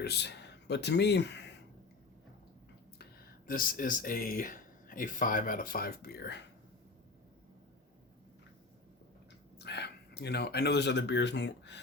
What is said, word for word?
But to me, this is a a five out of five beer. You know, I know there's other beers more,